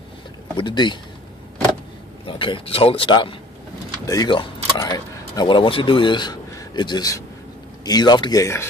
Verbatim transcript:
with the D. Okay, just hold it, stop. There you go. All right. Now what I want you to do is, is just ease off the gas.